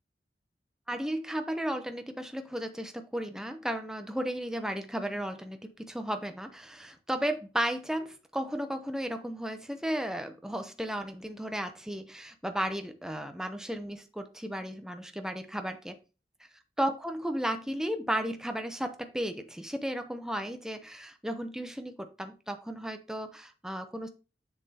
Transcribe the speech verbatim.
বাড়ির খাবারের অল্টারনেটিভ আসলে খোঁজার চেষ্টা করি না। কারণ আ ধরেই নিই যে বাড়ির খাবারের অল্টারনেটিভ কিছু হবে না। তবে বাই চান্স কখনো, কখনো এরকম হয়েছে যে হোস্টেলে অনেকদিন ধরে আছি বা বাড়ির আ মানুষের মিস করছি বাড়ির মানুষকে, বাড়ির খাবারকে। তখন খুব লাকিলি বাড়ির খাবারের স্বাদটা পেয়ে গেছি। সেটা এরকম হয় যে যখন টিউশনি করতাম তখন হয়তো আ কোনো